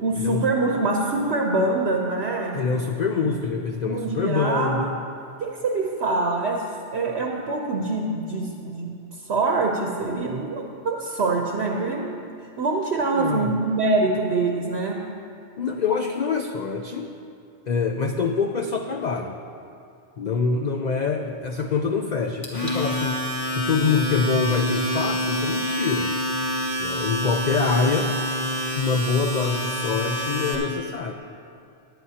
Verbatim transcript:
Um Ele super, é um... uma super banda, né? Ele é um super músico, ele tem uma super banda. O que, que você me fala? É, é, é um pouco de, de, de sorte, seria? Não, não sorte, né? Porque vamos tirar o mérito deles, né? Não, eu acho que não é sorte, é, mas tampouco é só trabalho. Não, não é... Essa conta não fecha. Se você falar assim, que todo mundo que é bom vai ter espaço, isso é mentira. Em qualquer área, uma boa dose de sorte é necessária.